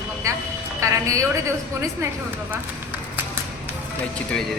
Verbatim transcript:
मग द्या, कारण एवढे दिवस कोणीच नाही ठेवत बाबा.